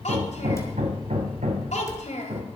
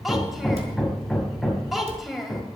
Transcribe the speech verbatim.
Enter. Enter.